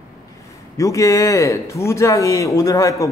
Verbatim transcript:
요게 두 장이 오늘 할 건